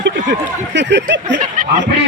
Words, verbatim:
அப்படியே